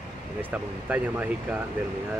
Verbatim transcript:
en esta montaña mágica denominada